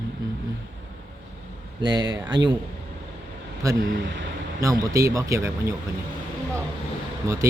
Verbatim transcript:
อืมๆๆและอายุเพิ่นน้องบ่ติบ่เกี่ยวกับอายุเพิ่นนี่บ่บ่ติ